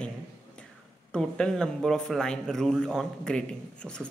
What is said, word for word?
total number of line ruled on grating. So